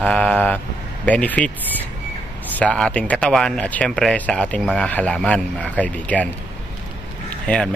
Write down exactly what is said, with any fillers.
uh, benefits sa ating katawan at syempre sa ating mga halaman, mga kaibigan. Ayan.